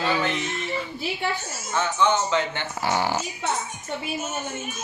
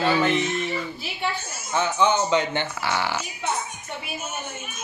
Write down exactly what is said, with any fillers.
Uh, may... Gcash na. Ah, oo, oh, bayad na. Ah. Hindi pa. Sabihin mo na lang yung